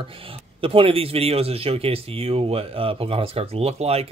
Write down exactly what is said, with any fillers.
The point of these videos is to showcase to you what uh, Pocahontas cards look like.